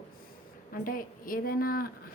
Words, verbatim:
అంటే ఏదైనా